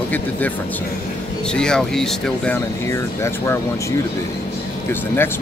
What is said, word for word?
Look at the difference. See how he's still down in here? That's where I want you to be. Because the next